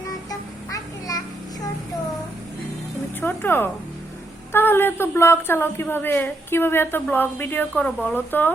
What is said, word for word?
তুমি ছোট, তাহলে তো ব্লগ চালাও কিভাবে? কিভাবে এত ব্লগ ভিডিও করো বলো তো?